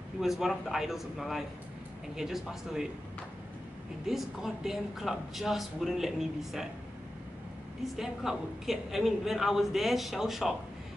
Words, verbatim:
He was one of the idols of my life, and he had just passed away. And this goddamn club just wouldn't let me be sad. This damn club would keep, I mean, when I was there shell-shocked,